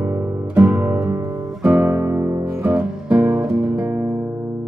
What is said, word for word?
(no speech)